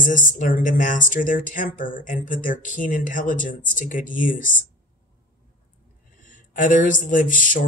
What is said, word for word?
Jesus learned to master their temper and put their keen intelligence to good use. Others lived short